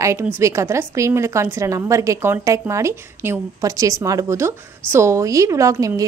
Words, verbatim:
Items ಬೇಕಾದರೆ screen ಮೇಲೆ ಕಾಣಿಸಿರೋ ನಂಬರ್ಗೆ ಕಾಂಟ್ಯಾಕ್ಟ್ ಮಾಡಿ ನೀವು ಪರ್ಚೇಸ್ ಮಾಡ್ಬೋದು. ಸೊ ಈ ವ್ಲಾಗ್ ನಿಮಗೆ